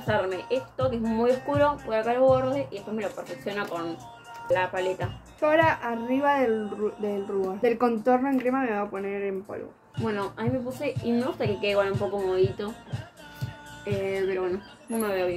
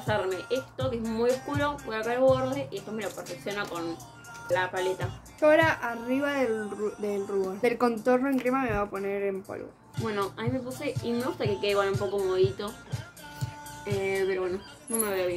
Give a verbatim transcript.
pasarme esto que es muy oscuro por acá el borde y después me lo perfecciona con la paleta. Yo ahora arriba del, del rubor, del contorno en crema me voy a poner en polvo. Bueno, ahí me puse y me gusta que quede igual un poco modito. Eh, pero bueno, no me veo bien.